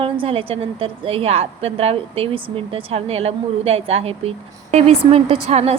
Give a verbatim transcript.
तळून झाल्याच्या नंतर ह्या पंधरा ते वीस मिनटं छान याला मुरू द्यायचं आहे पीठ. ते वीस मिनटं छान